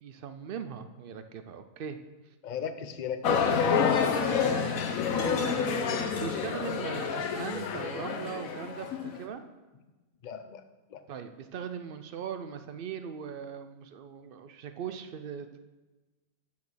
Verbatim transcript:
يصممها ويركّبها، أوكي. ركّز فيه، ركّز فيه. بيستخدم الأسمنت والرملة والكلام ده في التركيبة؟ لأ، لأ، لأ. طيب بيستخدم منشار ومسامير ومش وشاكوش في